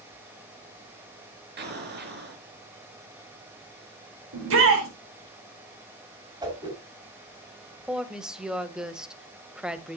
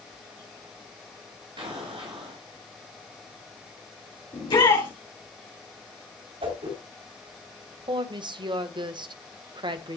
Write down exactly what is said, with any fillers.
Poor Monsieur Auguste, cried Brigitte.